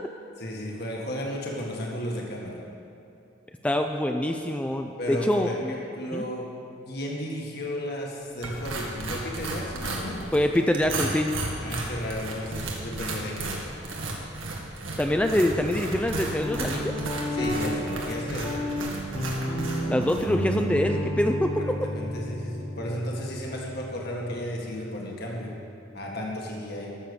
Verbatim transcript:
Sí, sí, juegan, juegan mucho con los ángulos de cámara. Está buenísimo. De Pero, por hecho, ujú, ejemplo, ¿quién dirigió las del Hobbit? ¿Fue Peter Jackson? fue Peter Jackson, sí. Ah, qué raro, no, yo, yo pensé que... También las de, también dirigió las de Señor de los Anillos. Sí, las trilogías Las dos trilogías son de él, ¿qué pedo? prácticamente sí. Por eso entonces sí se me hace un poco raro que haya decidido por el cambio a tanto C G I.